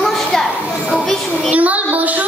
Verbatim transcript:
নমস্কার, কবি সুনির্মল বসু